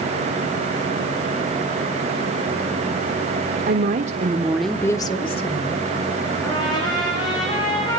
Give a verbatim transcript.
I might, in the morning, be of service to you.